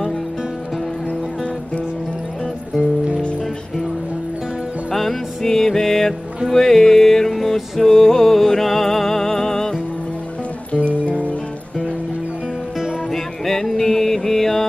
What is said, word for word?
Anzi ver tu hermosura, de menía.